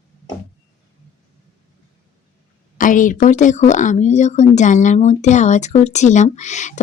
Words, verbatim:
আর এরপর দেখো আমিও যখন জানলার মধ্যে আওয়াজ করছিলাম